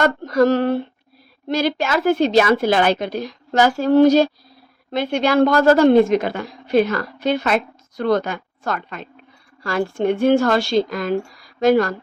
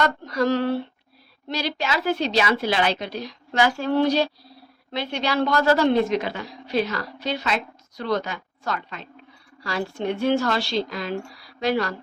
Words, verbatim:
अब हम मेरे प्यार से सिबियान से लड़ाई करते हैं। वैसे मुझे मेरे सिबियान बहुत ज़्यादा मिस भी करता है। फिर हाँ फिर फाइट शुरू होता है, शॉर्ट फाइट, हाँ, जिसमें जिन्स, हर्षी एंड वेनवान